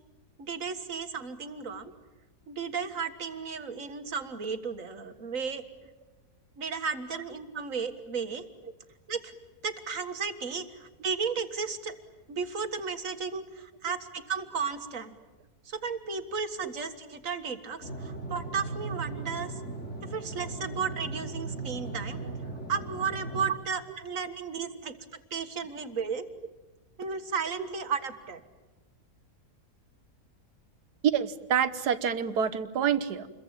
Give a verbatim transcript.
Did I say something wrong? Did I hurt in a- in some way to the way? Did I hurt them in some way? Way like that anxiety didn't exist before the messaging apps become constant. So when people suggest digital detox, part of me wonders if it's less about reducing screen time or more about uh, unlearning these expectations we build. We will silently adapt it. Yes, that's such an important point here.